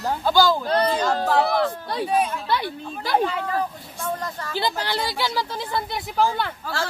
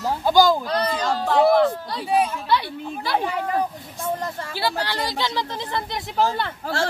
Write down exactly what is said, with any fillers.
Abaw! Si Abaw! Hindi! Kinapangaloy kan man to ni Sander si Paula!